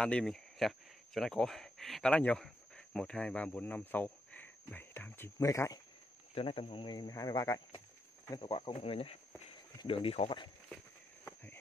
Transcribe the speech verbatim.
đi mình xem chỗ này có khá là nhiều. Một hai ba bốn năm sáu bảy tám chín mười cái. Chỗ này tầm khoảng mười hai mười ba cái. Nên quả không mọi người nhé. Đường đi khó vậy.